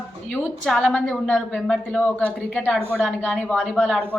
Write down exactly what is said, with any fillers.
youth చాలా మంది ఉన్నారు పెంబర్తిలో, ఒక క్రికెట్ ఆడుకోవడానికి కానీ వాలీబాల్ ఆడుకోవడానికి